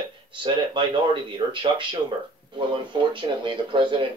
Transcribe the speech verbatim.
Senate Minority Leader Chuck Schumer. Well, unfortunately, the president